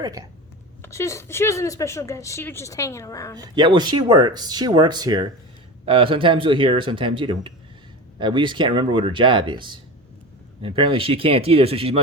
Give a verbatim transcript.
Okay. She was, she wasn't a special guest. She was just hanging around. Yeah, well, she works. She works here. Uh, sometimes you'll hear her, sometimes you don't. Uh, we just can't remember what her job is. And apparently she can't either, so she must